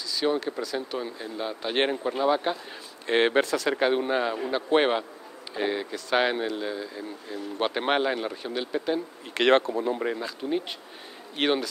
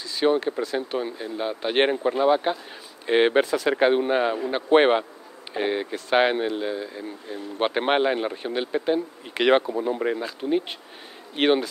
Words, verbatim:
exposición que presento en, en la Taller en Cuernavaca eh, versa acerca de una, una cueva eh, que está en, el, en, en Guatemala, en la región del Petén, y que lleva como nombre Nachtunich, y donde